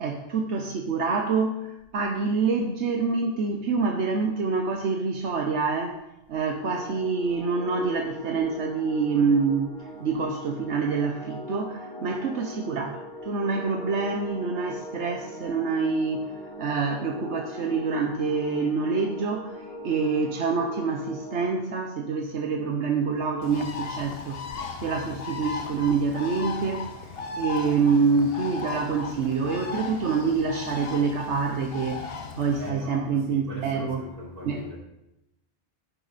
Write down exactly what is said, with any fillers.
è tutto assicurato, paghi leggermente in più, ma veramente una cosa irrisoria, eh? Eh, quasi non noti la differenza di, di costo finale dell'affitto, ma è tutto assicurato. Tu non hai problemi, non hai stress, non hai eh, preoccupazioni durante il noleggio e c'è un'ottima assistenza. Se dovessi avere problemi con l'auto, mi è successo, te la sostituiscono immediatamente e quindi te la consiglio. E oltretutto non devi lasciare quelle caparre che poi stai sempre in pensiero.